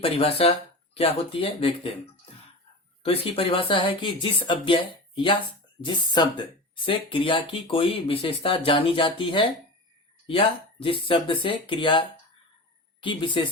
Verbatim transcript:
परिभाषा क्या होती है देखते हैं। तो इसकी परिभाषा है कि जिस अव्यय या जिस शब्द से क्रिया की कोई विशेषता जानी जाती है या जिस शब्द से क्रिया की विशेषता